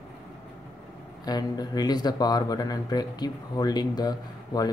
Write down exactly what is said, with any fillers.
and release the power button and keep holding the volume